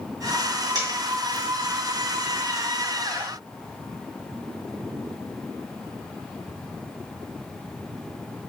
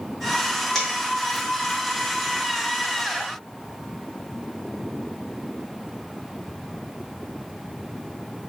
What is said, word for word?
(no speech)